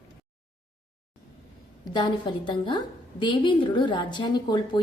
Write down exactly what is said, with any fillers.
దాని ఫలితంగా దేవేంద్రుడు రాజ్యాన్ని కోల్పోయి